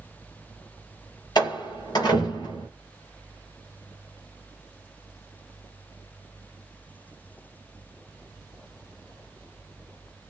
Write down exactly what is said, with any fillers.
(no speech)